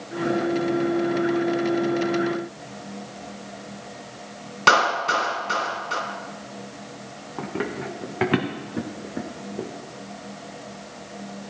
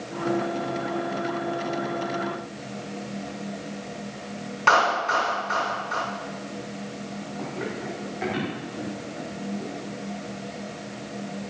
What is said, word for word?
(no speech)